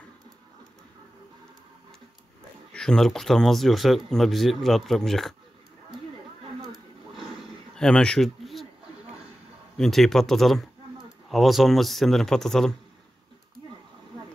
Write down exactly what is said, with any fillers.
Şunları kurtarmamız, yoksa bunlar bizi rahat bırakmayacak. Hemen şu üniteyi patlatalım. Hava savunma sistemlerini patlatalım.